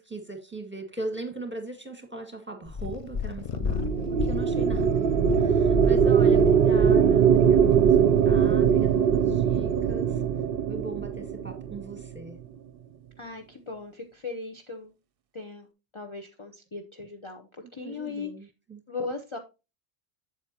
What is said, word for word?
pesquisa aqui, ver, porque eu lembro que no Brasil tinha um chocolate alfarroba, que era mais saudável, aqui eu não achei nada. Mas olha, obrigada, obrigada por me escutar, obrigada pelas dicas. Foi bom bater esse papo com você. Ai, que bom, fico feliz que eu tenha talvez conseguido te ajudar um pouquinho e Ajudou. boa sorte.